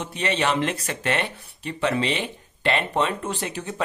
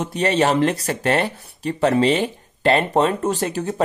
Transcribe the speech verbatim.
होती है, या हम लिख सकते हैं कि प्रमेय टेन पॉइंट टू से, क्योंकि